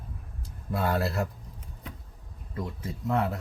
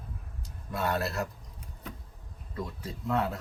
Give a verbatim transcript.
มาเลยครับตูดติดมากนะครับ